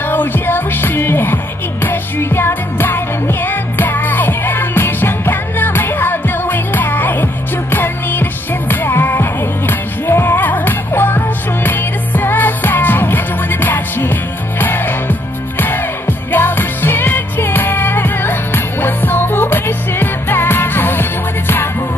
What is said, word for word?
哦，这不是一个需要等待的年代。你想看到美好的未来，就看你的现在。Yeah， 我属你的色彩，请看着我的表情，告诉世界，我从不会失败。